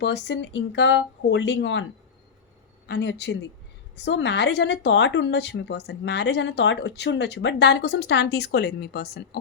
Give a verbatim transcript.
Person ఇంకా holding on అని వచ్చింది. సో మ్యారేజ్ అనే థాట్ ఉండొచ్చు మీ పర్సన్, మ్యారేజ్ అనే థాట్ వచ్చి ఉండొచ్చు, బట్ దానికోసం స్టాండ్ తీసుకోలేదు మీ పర్సన్.